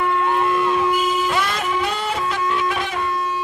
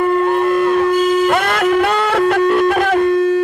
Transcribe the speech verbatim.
(no speech)